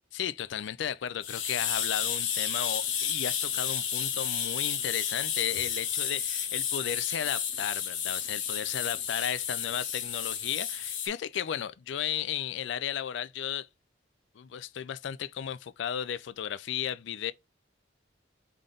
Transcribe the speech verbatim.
Sí, totalmente de acuerdo. Creo que has hablado un tema o- y has tocado un punto muy interesante, el hecho de el poderse adaptar, ¿verdad? O sea, el poderse adaptar a esta nueva tecnología. Fíjate que, bueno, yo en, en el área laboral, yo estoy bastante como enfocado de fotografía, video